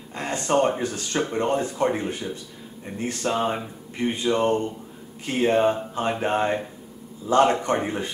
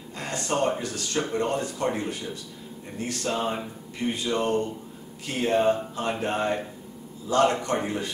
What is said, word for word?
And I saw it, there's a strip with all these car dealerships, and Nissan, Peugeot, Kia, Hyundai, a lot of car dealerships.